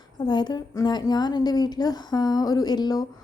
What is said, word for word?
അതായത് ഞാൻ എൻ്റെ വീട്ടിൽ ഒരു യെല്ലോ